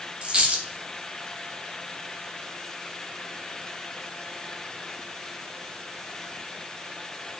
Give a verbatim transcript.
(no speech)